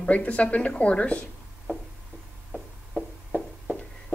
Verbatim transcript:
Break this up into quarters.